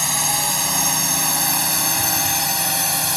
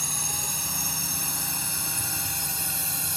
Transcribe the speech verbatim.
(no speech)